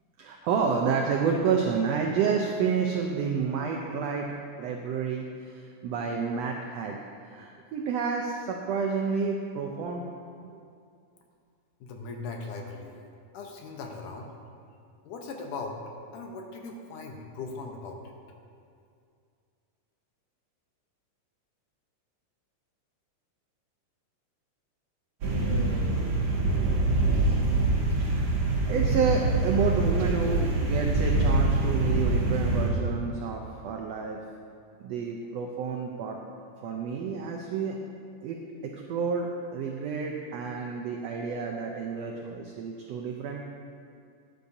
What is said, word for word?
Oh, that's a good question. I just finished The Might Light Library by Matt Haig. It has surprisingly profound. The Midnight Library. I've seen that around. What's it about? And what did you find profound about it? It's uh, about a woman who gets a chance to live different versions of her life. The profound part for me as we it explored regret and the idea that every choice leads to different